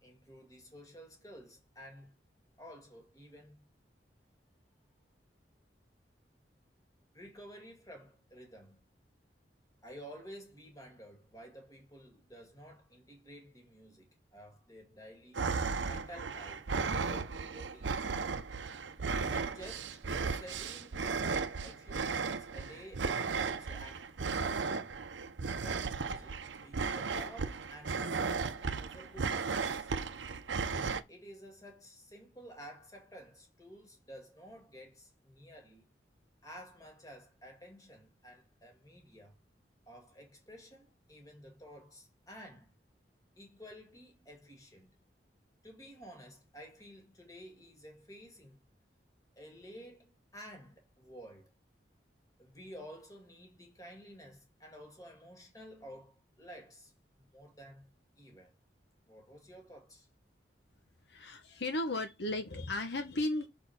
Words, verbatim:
improve the social skills, and also even recovery from rhythm. I always be wondered why the people does not integrate the music of their daily mental health routines. Just studying a few minutes a day helps and without music we cannot analyze difficult thoughts. It is a such simple acceptance tools does not get nearly as much as attention and a media of expression, even the thoughts and equality efficient. To be honest, I feel today is a facing a late and world. We also need the kindliness and also emotional outlets more than even. What was your thoughts? You know what? Like, I have been